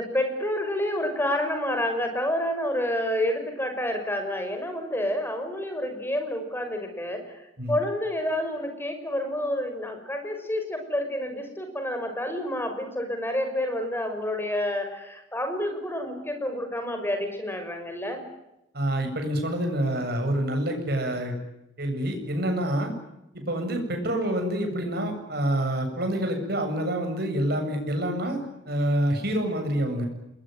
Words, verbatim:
இந்த பெற்றோர்களே ஒரு காரணமாறாங்க. தவறான ஒரு எடுத்துக்காட்டா இருக்காங்க. ஏன்னா வந்து, அவங்களே ஒரு கேம்ல உட்கார்ந்துகிட்டு, ம். குழந்தை ஏதாவது ஒண்ணு கேட்க வரும்போது, "நான் கடைசி ஸ்டெப்ல இருக்கேன். என்ன டிஸ்டர்ப் பண்ணாதம்மா, தள்ளுமா" அப்படின்னு சொல்லிட்டு நெறைய பேர் வந்து அவங்களுடைய அவங்களுக்கு கூட ஒரு முக்கியத்துவம் குடுக்காம அப்படி அடிக்ஷன் ஆயிடுறாங்கல்ல? ஆ இப்ப நீங்க சொன்னது ந ஒரு நல்ல கே கேள்வி. என்னன்னா, இப்ப வந்து பெற்றோர்கள் வந்து எப்படின்னா, ஆ குழந்தைகளுக்கு அவங்க தான் வந்து எல்லாமே. எல்லாம்னா, அ ஹீரோ மாதிரி அவங்க.